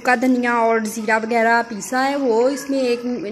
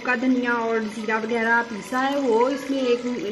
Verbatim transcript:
का धनिया और ज़ीरा वगैरह पीसा है वो इसमें एक